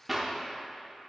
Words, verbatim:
(no speech)